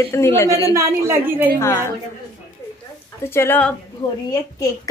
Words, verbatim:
इतनी लग रही, नानी लगी रही। हाँ। तो चलो अब हो रही है केक